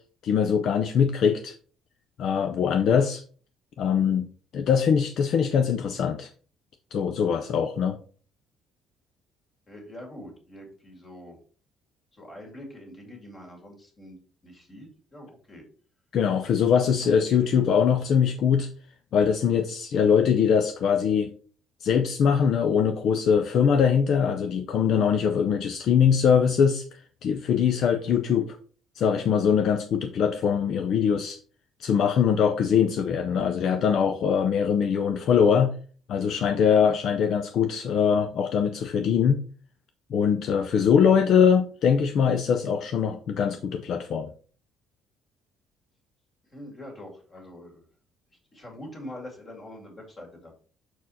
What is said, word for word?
die man so gar nicht mitkriegt, äh, woanders. Ähm, das finde ich, das finde ich ganz interessant. So, sowas auch, ne? Äh, ja gut, irgendwie so, so Einblicke in Dinge, die man ansonsten nicht sieht. Ja, okay. Genau, für sowas ist, ist YouTube auch noch ziemlich gut, weil das sind jetzt ja Leute, die das quasi selbst machen, ne, ohne große Firma dahinter. Also die kommen dann auch nicht auf irgendwelche Streaming-Services. Die, für die ist halt YouTube, sage ich mal, so eine ganz gute Plattform, um ihre Videos zu machen und auch gesehen zu werden. Ne? Also der hat dann auch äh, mehrere Millionen Follower. Also scheint er, scheint er ganz gut äh, auch damit zu verdienen. Und äh, für so Leute, denke ich mal, ist das auch schon noch eine ganz gute Plattform. Hm, ja doch, also ich, ich vermute mal, dass er dann auch noch eine Webseite da